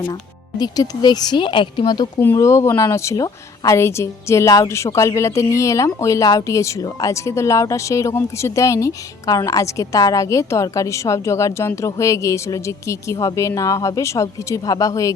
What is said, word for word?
না। দিকটাতে দেখছি একটি মতো কুমড়োও বানানো ছিল, আর এই যে যে লাউটি সকালবেলাতে নিয়ে এলাম ওই লাউটিও ছিল। আজকে তো লাউটা সেই রকম কিছু দেয়নি, কারণ আজকে তার আগে তরকারি সব জোগাড় যন্ত্র হয়ে গিয়েছিল, যে কি কি হবে না হবে সব কিছুই ভাবা হয়ে